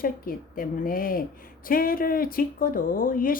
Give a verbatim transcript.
하셨기 때문에 죄를 짓고도